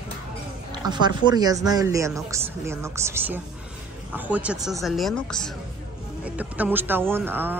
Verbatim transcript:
А фарфор я знаю Ленокс. Ленокс все охотятся за Ленокс. Это потому что он...